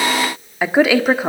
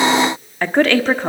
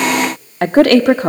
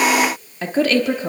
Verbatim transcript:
A good apricot